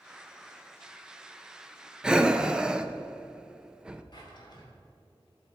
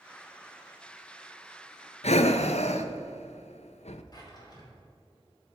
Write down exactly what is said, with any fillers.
(no speech)